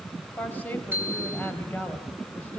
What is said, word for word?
Far safer through an avid gallop.